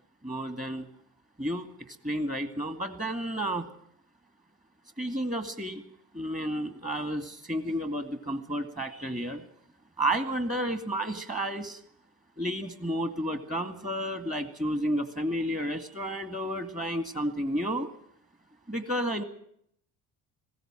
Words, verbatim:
more than you explained right now. But then, uh, speaking of sea, I mean, I was thinking about the comfort factor here. I wonder if my choice leans more toward comfort, like choosing a familiar restaurant over trying something new, because I